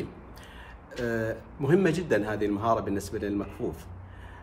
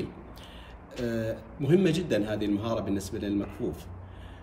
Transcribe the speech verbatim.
مهمة جدا هذه المهارة بالنسبة للمكفوف.